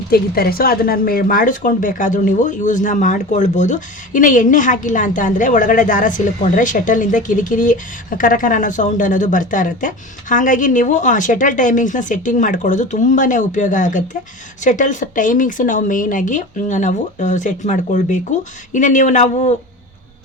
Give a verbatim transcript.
ತೆಗಿತಾರೆ. ಸೊ ಅದನ್ನು ಮೇ ಮಾಡಿಸ್ಕೊಂಡು ಬೇಕಾದರೂ ನೀವು ಯೂಸ್ನ ಮಾಡ್ಕೊಳ್ಬೋದು. ಇನ್ನು ಎಣ್ಣೆ ಹಾಕಿಲ್ಲ ಅಂತ ಅಂದರೆ ಒಳಗಡೆ ದಾರ ಸಿಲುಕೊಂಡ್ರೆ ಶಟಲ್ನಿಂದ ಕಿರಿಕಿರಿ ಕರಕರ ಅನ್ನೋ ಸೌಂಡ್ ಅನ್ನೋದು ಬರ್ತಾ ಇರುತ್ತೆ. ಹಾಗಾಗಿ ನೀವು ಶಟಲ್ ಟೈಮಿಂಗ್ಸ್ನ ಸೆಟ್ಟಿಂಗ್ ಮಾಡ್ಕೊಳ್ಳೋದು ತುಂಬಾ ಉಪಯೋಗ ಆಗುತ್ತೆ. ಶಟಲ್ಸ್ ಟೈಮಿಂಗ್ಸ್ ನಾವು ಮೇಯ್ನಾಗಿ ನಾವು ಸೆಟ್ ಮಾಡ್ಕೊಳ್ಬೇಕು. ಇನ್ನು ನೀವು ನಾವು